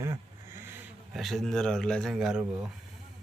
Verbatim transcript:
हैन प्यासेन्जरहरूलाई चाहिँ गाह्रो भयो।